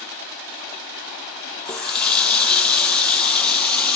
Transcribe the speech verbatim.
(no speech)